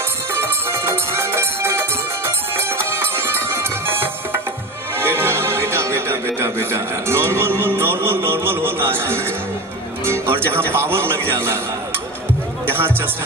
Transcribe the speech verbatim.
बेटा बेटा normal normal normal होता है और जहाँ पावर लग जाला, जहाँ चश्मा